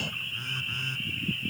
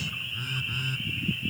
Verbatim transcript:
(no speech)